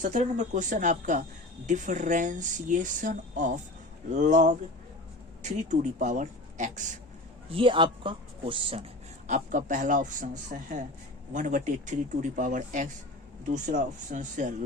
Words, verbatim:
सत्रह number question आपका differentiation of log three to the power x, ये आपका क्वेश्चन है। आपका पहला ऑप्शन से है वन बटे three to the power x, दूसरा ऑप्शन से